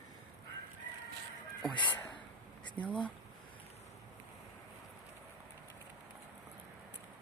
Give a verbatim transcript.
Ось, зняла.